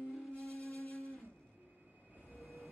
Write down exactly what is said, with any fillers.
(no speech)